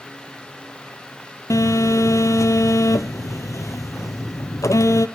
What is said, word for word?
(no speech)